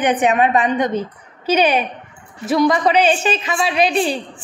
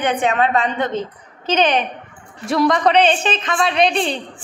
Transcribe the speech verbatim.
যাচ্ছে আমার বান্ধবী। কিরে জুম্বা করে এসেই খাবার রেডি?